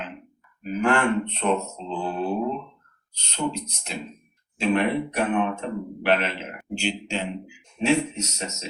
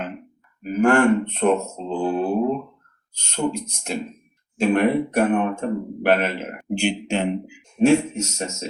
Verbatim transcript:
mən çoxlu su içdim. Demək, qənaətə bərə gəlir. Ciddən neft hissəsi